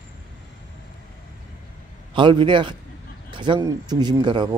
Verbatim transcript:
하얼빈의 가장 중심가라고